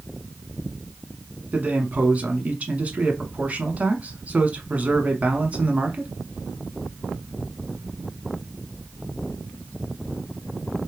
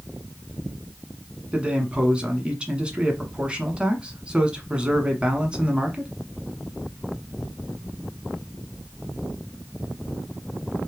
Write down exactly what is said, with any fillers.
Did they impose on each industry a proportional tax so as to preserve a balance in the market?